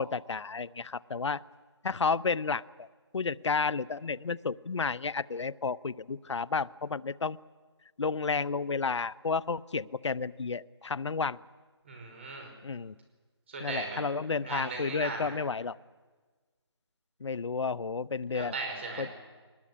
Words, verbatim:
จัดการอะไรเงี้ยครับแต่ว่าถ้าเขาเป็นหลักผู้จัดการหรือตำแหน่งที่มันสูงขึ้นมาเงี้ยอาจจะได้พอคุยกับลูกค้าบ้างเพราะมันไม่ต้องลงแรงลงเวลาเพราะว่าเขาเขียนโปรแกรมกันดีทำทั้งวันอืมอืมนั่นแหละถ้าเราต้องเดินทางคุยด้วยก็ไม่ไหวหรอกไม่รู้ว่าโหเป็นเดือน